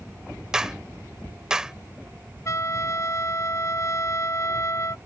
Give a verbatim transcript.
(no speech)